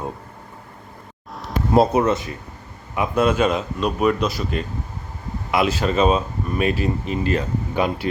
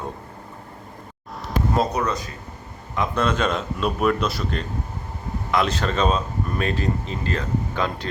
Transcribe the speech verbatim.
হোক। মকর রাশি, আপনারা যারা নব্বইয়ের দশকে আলিশার গাওয়া মেড ইন ইন্ডিয়া গানটি